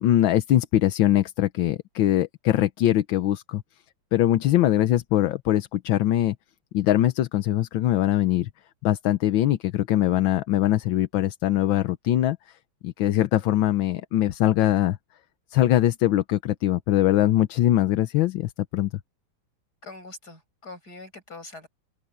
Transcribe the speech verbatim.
mm, esta inspiración extra que que que requiero y que busco. Pero muchísimas gracias por por escucharme y darme estos consejos, creo que me van a venir bastante bien y que creo que me van a me van a servir para esta nueva rutina y que de cierta forma me me salga salga de este bloqueo creativo. Pero de verdad, muchísimas gracias y hasta pronto. Con gusto, confío en que todo saldrá.